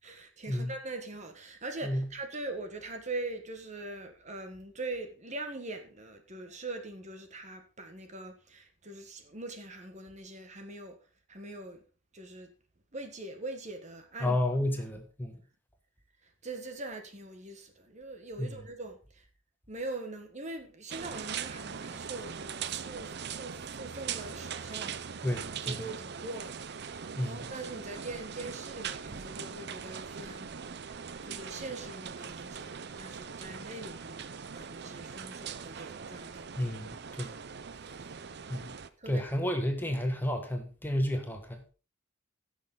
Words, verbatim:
挺好，那那挺好的。而且嗯，它最，我觉得它最就是嗯最亮眼的，就是设定，就是它把那个就是目前韩国的那些还没有还没有就是未解未解的案，哦，未解的，嗯这这这还挺有意思的，就是有一种那嗯种没有能，因为现在好像在韩国是有这个诉诉诉讼的时效，对，是的，这就已经过了。然后，嗯但是你在电电视里面看，就会觉得非常就是现实一点的东西，但是在那里面把那些凶手都给抓到，嗯，对，嗯对，特别。韩国有些电影还是很好看的，电视剧也很好看。